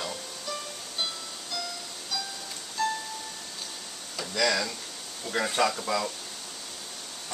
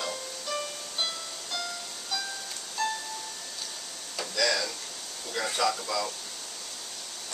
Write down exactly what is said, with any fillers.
And then we're going to talk about